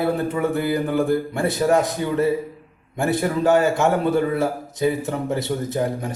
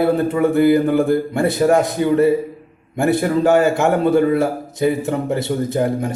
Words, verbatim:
വന്നിട്ടുള്ളത് എന്നുള്ളത് മനുഷ്യരാശിയുടെ മനുഷ്യരുണ്ടായ കാലം മുതലുള്ള ചരിത്രം പരിശോധിച്ചാൽ മനസ്സിലാക്കും.